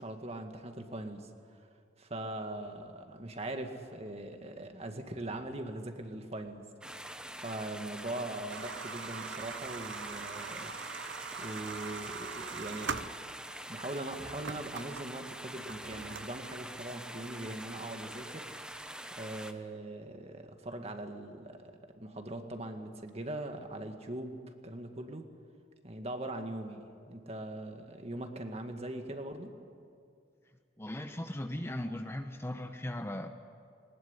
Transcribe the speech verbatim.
على طول على امتحانات الفاينلز، فمش عارف آه، اذاكر العملي ولا اذاكر الفاينلز. فالموضوع ضغط جدا بصراحه و... و... يعني بحاول انا بحاول ان انا ابقى انظم وقت بقدر الامكان، مش بعمل حاجه بصراحه في يومي غير ان انا اقعد اذاكر، آه، اتفرج على المحاضرات طبعا المتسجله على يوتيوب، الكلام ده كله. يعني ده عباره عن يومي. انت يومك كان عامل زي كده برضو؟ والله الفترة دي أنا مش بحب أتفرج فيها على